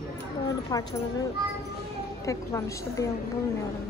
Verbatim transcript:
Böyle parçaları pek kullanışlı bir bulmuyorum.